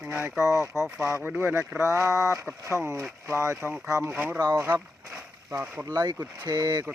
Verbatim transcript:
ยังไงก็ขอฝากไว้ด้วยนะครับกับช่องพลายทองคำของเราครับฝากกดไลค์กดแชร์กด